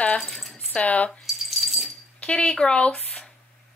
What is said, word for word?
stuff. So kitty growth.